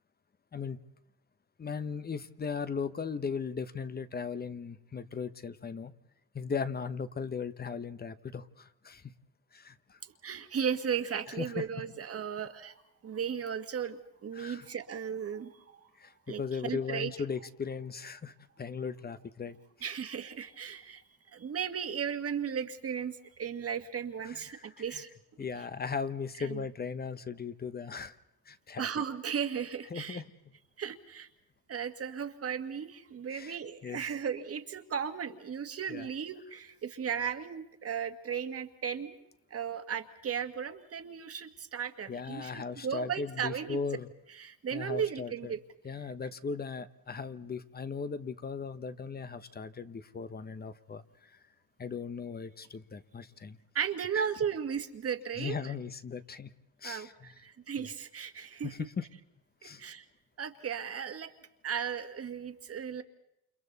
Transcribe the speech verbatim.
I mean, man, if they are local, they will definitely travel in metro itself. I know. If they are non-local, they will travel in Rapido. Yes, exactly, because uh, they also needs uh, like Because help, everyone right? should experience Bangalore traffic, right? Maybe everyone will experience in lifetime once at least. Yeah, I have missed my And train also due to the traffic. okay, that's so funny. Maybe Yes. it's a common. You should Yeah. leave if you are having a train at ten uh, at Kerpuram. Then you should start early. You Yeah, I should have go by started seven itself. before. Then I only have we can started. get. Yeah, that's good. I, I have. Bef- I know that because of that only I have started before one and a half hour. I don't know why it took that much time. And then also you missed the train. Yeah, I missed the train. Wow, Yeah. nice. Okay, uh, like uh, it's uh,